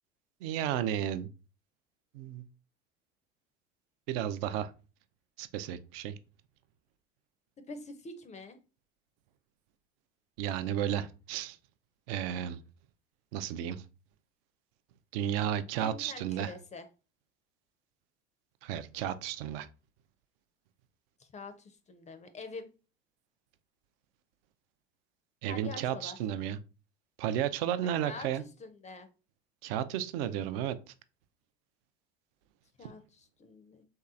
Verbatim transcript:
Yani biraz daha spesifik bir şey. Spesifik mi? Yani böyle eee, nasıl diyeyim? Dünya kağıt Engel üstünde. küresi. Hayır, kağıt üstünde. Kağıt üstünde mi? Evi Evin kağıt palyaçolar. üstünde mi ya? Palyaçolar ne Ha, alaka kağıt ya? üstünde. Kağıt üstünde diyorum, evet. Kağıt üstünde.